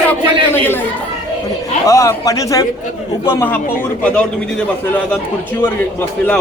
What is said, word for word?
पाटील साहेब, उपमहापौर पदावर तुम्ही तिथे बसलेला आहात, खुर्चीवर बसलेला